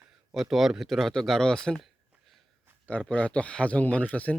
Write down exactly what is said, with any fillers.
অত ওর ভিতরে হয়তো গারো আছেন, তারপরে হয়তো হাজং মানুষ আছেন।